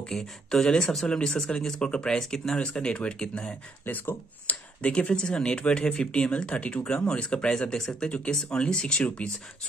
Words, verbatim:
Okay, तो चलिए सबसे पहले हम डिस्कस करेंगे इस प्रोडक्ट का प्राइस कितना है और इसका नेट वेट कितना है। Let's go. देखिए फ्रेंड्स, इसका नेट वेट है fifty M L thirty two ग्राम और इसका प्राइस आप देख सकते हैं जो कि ओनली सिक्सटी रुपीज।